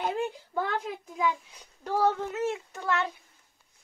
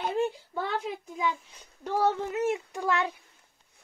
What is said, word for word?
Evi mahvettiler. Dolabımı yıktılar.